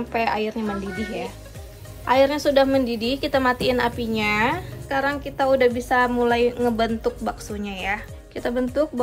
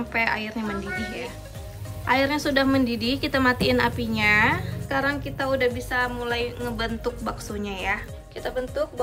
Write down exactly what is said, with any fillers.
sampai airnya mendidih ya. Airnya sudah mendidih, kita matiin apinya. Sekarang kita udah bisa mulai ngebentuk baksonya ya. Kita bentuk